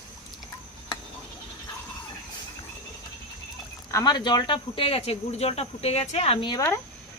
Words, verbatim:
আমার জলটা ফুটে গেছে, গুড় জলটা ফুটে গেছে। আমি এবার